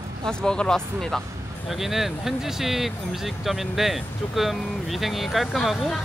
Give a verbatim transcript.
다시 먹으러 왔습니다. 여기는 현지식 음식점인데 조금 위생이 깔끔하고